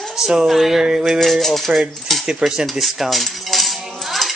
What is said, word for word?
So we were, we were offered fifty percent discount.